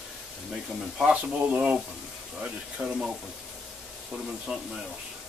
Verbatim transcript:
and make them impossible to open. So I just cut them open, put them in something else.